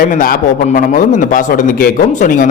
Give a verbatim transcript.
இந்த app open பண்ணும்போதும் இந்த பாஸ்வேர்டு வந்து கேட்கும். ஸோ நீங்கள்